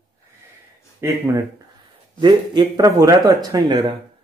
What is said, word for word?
एक मिनट, ये एक तरफ हो रहा है तो अच्छा नहीं लग रहा।